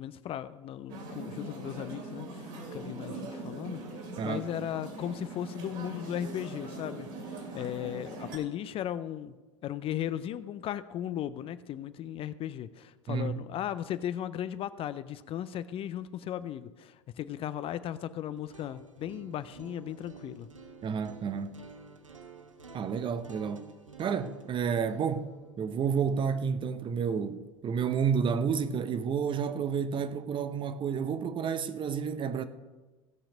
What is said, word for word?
menos pra, no, junto com meus amigos, né? Falando, ah. Mas era como se fosse do mundo do R P G, sabe? É, a playlist era um, era um guerreirozinho com um, com um lobo, né? Que tem muito em R P G. Falando, hum. ah, você teve uma grande batalha, descanse aqui junto com seu amigo. Aí você clicava lá e tava tocando uma música bem baixinha, bem tranquila. Aham, aham. Ah, legal, legal. Cara, é, bom, eu vou voltar aqui então pro meu, pro meu mundo da música e vou já aproveitar e procurar alguma coisa. Eu vou procurar esse Brazilian... É,